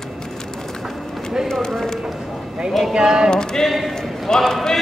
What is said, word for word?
There you go, Greg. There you go.